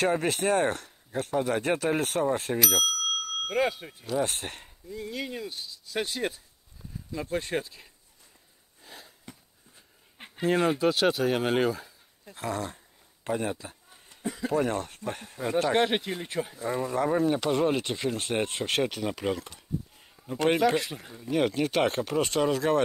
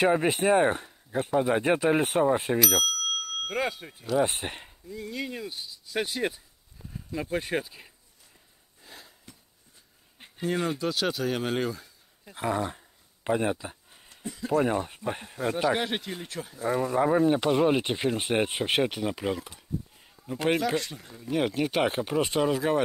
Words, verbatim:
Все объясняю, господа, где-то Лисова все видел. Здравствуйте. Здравствуйте. Нинин сосед на площадке. Нина двадцатого я налил. Ага, понятно. Понял. Расскажете так, или что? А вы мне позволите фильм снять, что все это на пленку? Ну, вот по... так, что ли? Нет, не так, а просто разговаривать.